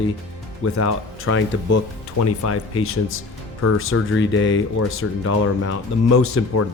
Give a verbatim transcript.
without trying to book twenty-five patients per surgery day or a certain dollar amount. The most important